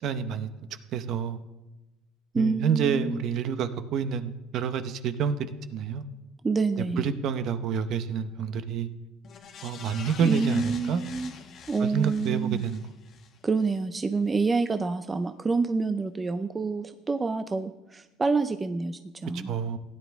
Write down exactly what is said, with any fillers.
시간이 많이 단축돼서 그 현재 음. 우리 인류가 갖고 있는 여러 가지 질병들 있잖아요. 네 네네. 분리병이라고 여겨지는 병들이 어 '많이 해결되지 않을까?' 음. 그런 생각도 해 보게 어. 되는 것 같아요. 그러네요. 지금 에이아이가 나와서 아마 그런 부면으로도 연구 속도가 더 빨라지겠네요 진짜. 그쵸.